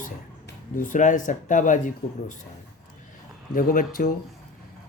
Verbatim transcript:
है, दूसरा है सट्टाबाजी को प्रोत्साहन। देखो बच्चों,